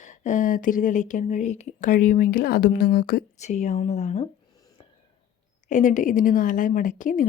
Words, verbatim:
തിരി തെളിയിക്കാൻ കഴി കഴിയുമെങ്കിൽ അതും നിങ്ങൾക്ക് ചെയ്യാവുന്നതാണ്. എന്നിട്ട് ഇതിന് നാലായി മടക്കി നിങ്ങൾ